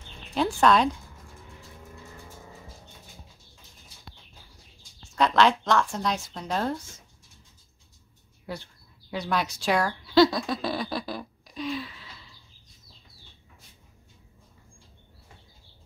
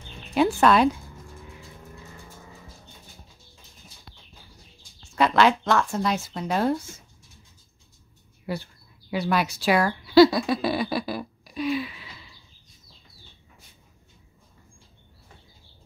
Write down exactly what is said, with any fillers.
inside. It's got lots of nice windows. Here's, here's Mike's chair.